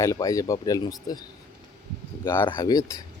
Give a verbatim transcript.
खायला पाहिजे बापऱ्याला नुसतं गार हवेत.